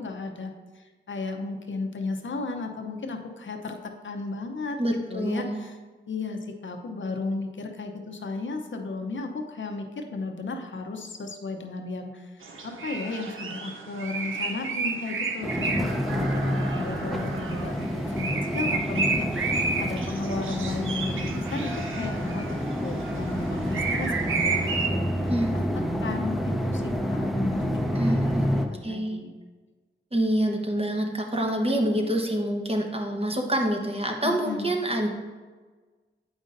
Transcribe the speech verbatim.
Nggak ada kayak mungkin penyesalan atau mungkin aku kayak tertekan banget gitu ya. Betul. Iya sih Kak, aku baru mikir kayak gitu soalnya sebelumnya aku kayak mikir benar-benar harus sesuai dengan yang, apa ya, yang sudah aku rencanain kayak gitu loh, contohnya kayak ada pengeluaran yang kecil-kecil atau mungkin ada pengeluaran yang besar itu kayak buat aku jadi stres kan, Mmm. tertekan gitu sih Kak. Mmm, oke. Iya betul banget Kak, kurang lebih begitu sih mungkin, eee, masukan gitu ya atau mungkin Mhm. ad